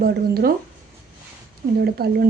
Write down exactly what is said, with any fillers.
Border வந்துடும். இதோட பல்லு